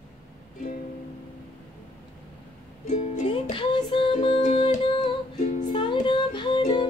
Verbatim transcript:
देखा ज़माना सारा भरम